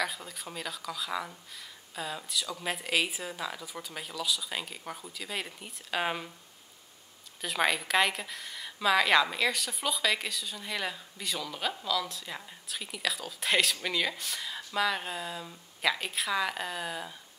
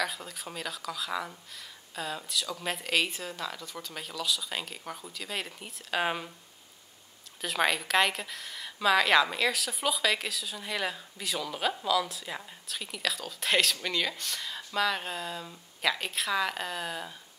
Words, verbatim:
erg dat ik vanmiddag kan gaan. Uh, het is ook met eten. Nou, dat wordt een beetje lastig, denk ik. Maar goed, je weet het niet. Um, dus maar even kijken. Maar ja, mijn eerste vlogweek is dus een hele bijzondere. Want ja, het schiet niet echt op deze manier. Maar uh, ja, ik ga uh,